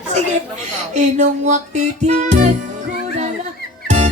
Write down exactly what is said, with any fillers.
Sige, inong wak titingin ko na lang.